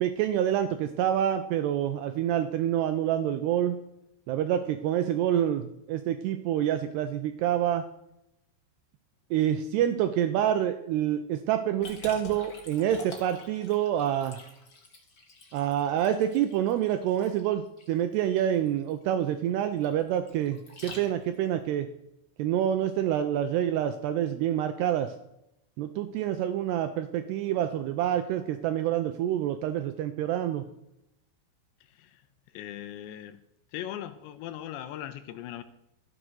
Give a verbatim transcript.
pequeño adelanto que estaba, pero al final terminó anulando el gol. La verdad que con ese gol este equipo ya se clasificaba. Eh, siento que el V A R está perjudicando en este partido a, a, a este equipo, ¿no? Mira, con ese gol se metían ya en octavos de final y la verdad que qué pena, qué pena que, que no, no estén la, las reglas tal vez bien marcadas. ¿No? ¿Tú tienes alguna perspectiva sobre el V A R? ¿Crees que está mejorando el fútbol o tal vez lo está empeorando? Eh, sí, hola. Bueno, hola, hola Enrique, primeramente.